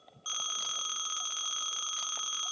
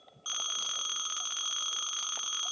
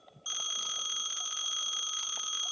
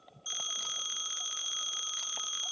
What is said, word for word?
(no speech)